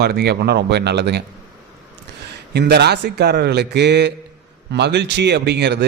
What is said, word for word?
இருந்தீங்க அப்படின்னா ரொம்ப நல்லதுங்க. இந்த ராசிக்காரர்களுக்கு மகிழ்ச்சி அப்படிங்கிறது